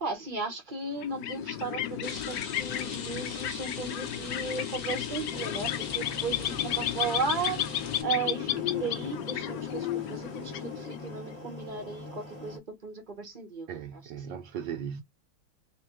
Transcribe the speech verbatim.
Pá, sim, acho que não podemos estar outra vez tantos meses sem termos aqui a conversa inteira, não é? Porque depois a gente não está para lá uh, e fica por aí, depois temos coisas para fazer, temos que definitivamente combinar aí qualquer coisa para pormos a conversa em dia. É, é, vamos fazer isso.